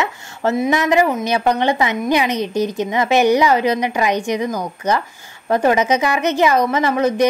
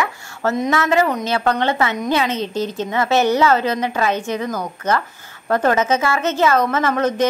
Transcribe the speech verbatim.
ഒന്നാന്തരം ഉണ്ണിയപ്പങ്ങൾ തന്നെയാണ് കിട്ടിയിരിക്കുന്നത്. അപ്പോൾ എല്ലാവരും ഒന്ന് ട്രൈ ചെയ്ത് നോക്കുക. അപ്പോൾ തുടക്കക്കാർക്കൊക്കെ ആവുമ്പോൾ നമ്മൾ ഉദ്ദേശിച്ച